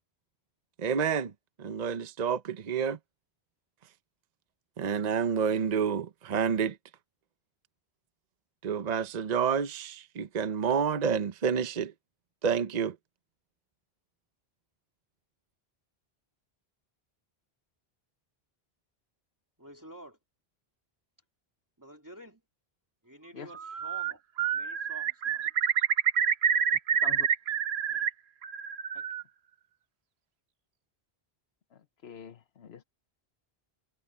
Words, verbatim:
Amen. I'm going to stop it here and I'm going to hand it to Pastor Josh. You can mod and finish it. Thank you. Praise the Lord. Brother Jerin, we need yes. your song. Many songs now. Okay. Okay. I just